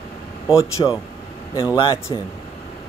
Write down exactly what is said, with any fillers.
Ocho in Latin.